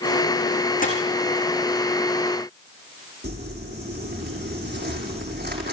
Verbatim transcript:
(no speech)